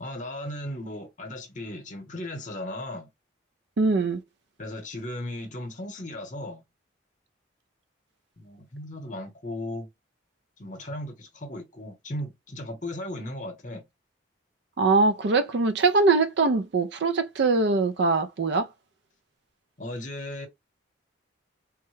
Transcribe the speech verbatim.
아, 나는 뭐 알다시피 지금 프리랜서잖아. 음, 그래서 지금이 좀 성수기라서 뭐 행사도 많고 지금 뭐 촬영도 계속 하고 있고 지금 진짜 바쁘게 살고 있는 것 같아. 아, 그래? 그러면 최근에 했던 뭐 프로젝트가 뭐야? 어제